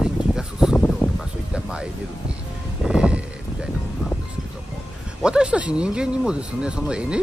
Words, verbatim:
電気ガス水道とかそういったまあエネルギー、えー、みたいなものなんですけども、私たち人間にもですね、そのエネルギー